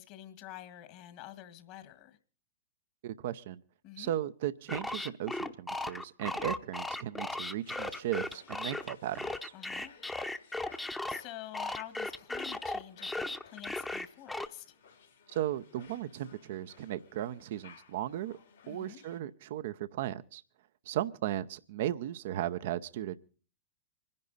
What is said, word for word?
getting drier and others wetter? Good question. Hmm. So, the changes in ocean temperatures and air currents can lead to regional shifts in rainfall patterns. Uh huh. So, how does climate change affect plants and forest? So, the warmer temperatures can make growing seasons longer or Hmm. shorter, shorter for plants. Some plants may lose their habitats due to